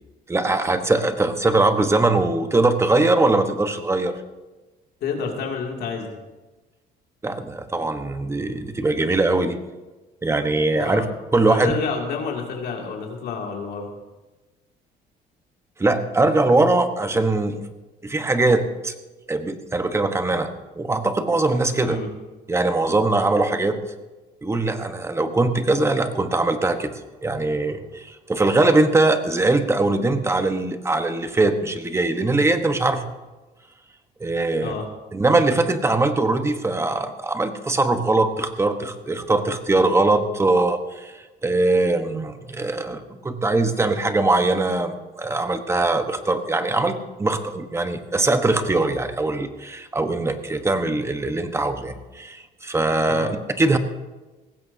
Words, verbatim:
لا، هتس- هتسافر عبر الزمن وتقدر تغير ولا ما تقدرش تغير؟ تقدر تعمل اللي انت عايزه. لا ده طبعا دي, دي تبقى جميلة قوي دي. يعني عارف كل واحد. هترجع قدام ولا ترجع ولا تطلع لورا؟ لا ارجع لورا عشان في حاجات ب- انا بكلمك عنها انا واعتقد معظم الناس كده. امم. يعني معظمنا عملوا حاجات يقول لا انا لو كنت كذا لا كنت عملتها كده يعني. ففي الغالب انت زعلت او ندمت على اللي على اللي فات مش اللي جاي، لان اللي جاي انت مش عارفه. آه، اه. انما اللي فات انت عملته اوريدي، فعملت تصرف غلط، اخترت اخترت اختيار غلط. آه، آه، آه، كنت عايز تعمل حاجة معينة، آه، عملتها باختار يعني عملت مخت... يعني اسأت الاختيار يعني او ال... او انك تعمل اللي انت عاوزه يعني. اه. فاكيد